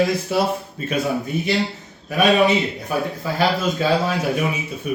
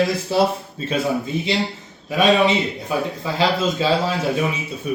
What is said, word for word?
this stuff because I'm vegan, then I don't eat it. If I, if I have those guidelines, I don't eat the food.